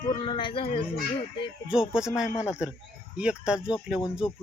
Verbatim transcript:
पूर्ण नाही झालं झोपच नाही मला तर एक तास झोपल्यावर झोप